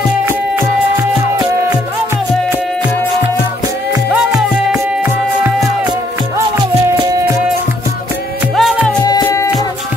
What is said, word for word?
(no speech)